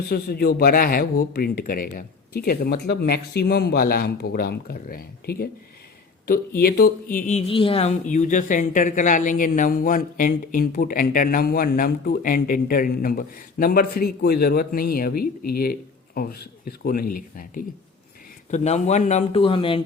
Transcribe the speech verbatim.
से जो बड़ा है वो प्रिंट करेगा। ठीक है, तो मतलब मैक्सिमम वाला हम प्रोग्राम कर रहे हैं। ठीक है, तो ये तो इजी है, हम यूजर से एंटर करा लेंगे नम one and input enter num one, num to and enter number number three कोई ज़रूरत नहीं है अभी, ये और इसको नहीं लिखना है। ठीक है, तो नम वन नम टू हम